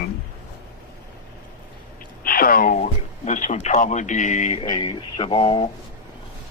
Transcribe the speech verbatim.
So this would probably be a civil